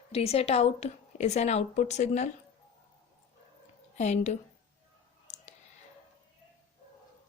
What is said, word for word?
Reset out is an output signal, and